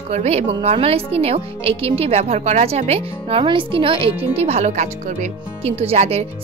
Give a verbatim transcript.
করবে এবং নর্মাল স্কিনেও এই ক্রিমটি ব্যবহার করা যাবে। নর্মাল স্কিনেও এই ক্রিমটি ভালো কাজ করবে, কিন্তু যাদের